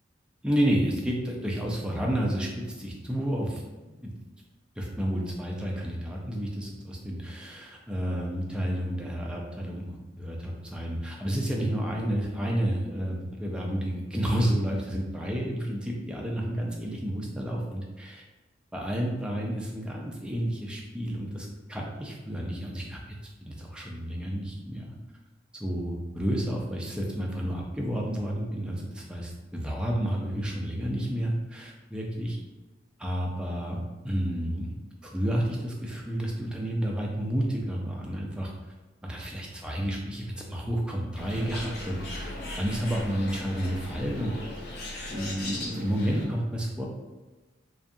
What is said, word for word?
Ne, ne, es geht durchaus voran. Also, es spitzt sich zu auf jetzt dürften wir wohl zwei, drei Kandidaten, so wie ich das jetzt aus den, äh, Mitteilungen der Abteilung gehört habe, sein. Aber es ist ja nicht nur eine eine, äh, Bewerbung, die genauso läuft. Es sind drei im Prinzip, die alle nach 'nem ganz ähnlichen Muster laufen. Und bei allen dreien ist 'n ganz ähnliches Spiel und das kannte ich früher nicht. Also, ich habe jetzt bin jetzt auch schon länger nicht mehr so größer, auch weil ich das letzte Mal einfach nur abgeworben worden bin. Also, das heißt, beworben habe ich mich schon länger nicht mehr wirklich. Aber, hm, früher hatte ich das Gefühl, dass die Unternehmen da weit mutiger waren. Einfach man hat vielleicht zwei Gespräche, wenn's mal hochkommt, drei gehabt und dann ist aber auch mal 'ne Entscheidung gefallen und, hm, im Moment kommt mir's vor